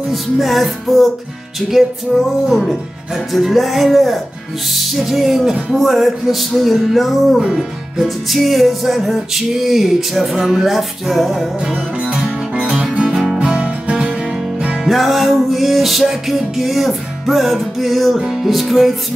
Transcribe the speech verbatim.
This math book to get thrown at Delilah, who's sitting wordlessly alone, but the tears on her cheeks are from laughter. Now I wish I could give Brother Bill his great